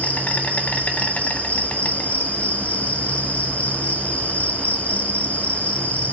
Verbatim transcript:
(no speech)